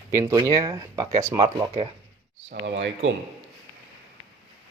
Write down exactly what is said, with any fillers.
Pintunya pakai smart lock ya. Assalamualaikum.